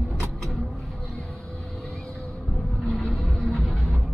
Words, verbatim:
(no speech)